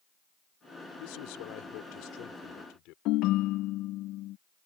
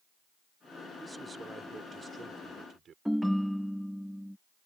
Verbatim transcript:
This was what I hoped to strengthen you to do.